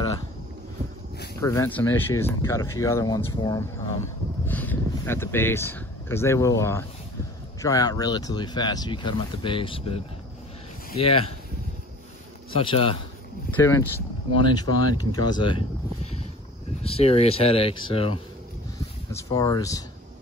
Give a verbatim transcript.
to prevent some issues and cut a few other ones for them um, at the base, because they will uh, dry out relatively fast if you cut them at the base. But yeah, such a two inch, one inch vine can cause a serious headache. So as far as